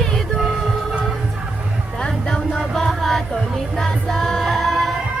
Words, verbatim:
Так давно багато літ назад